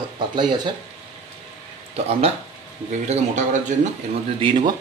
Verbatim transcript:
পাতলাই আছে। তো আমরা গ্রেভিটাকে মোটা করার জন্য এর মধ্যে দিয়ে নেব